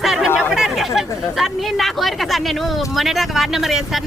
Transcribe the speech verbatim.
sir చెప్పడానికి sir నేను నా కోరిక సార్ నేను మొన్నటిదాకా వార్డు నెంబర్ సార్